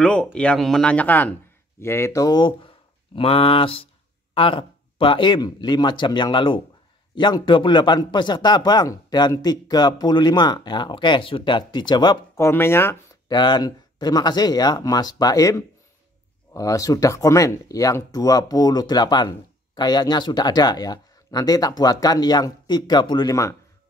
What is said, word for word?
yang menanyakan, yaitu Mas Arbaim lima jam yang lalu. Yang dua puluh delapan peserta Bang dan tiga puluh lima ya. Oke, sudah dijawab komennya dan terima kasih ya Mas Baim uh, sudah komen yang dua puluh delapan. Kayaknya sudah ada ya. Nanti tak buatkan yang tiga puluh lima.